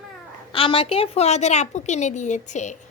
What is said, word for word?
আমাকে ফুয়াদের আপু কিনে দিয়েছে।